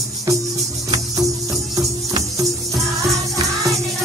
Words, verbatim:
(no speech)